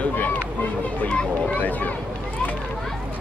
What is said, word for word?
有远，我们可以过再去。